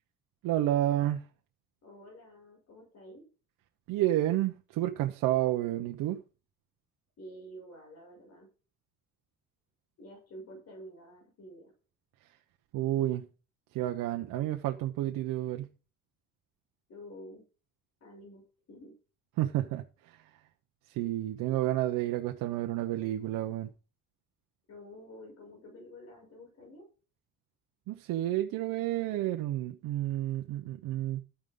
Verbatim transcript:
La, la, Hola, ¿cómo estáis? bien, súper cansado, weón. ¿Y tú? Sí, igual, la verdad. Ya estoy por terminar mi día. Uy, qué bacán. A mí me falta un poquitito igual. Yo, ánimo. Sí, tengo ganas de ir a acostarme a ver una película, weón. Uy, ¿cómo qué película te gustaría? No sé, quiero ver. mm, mm, mm, mm.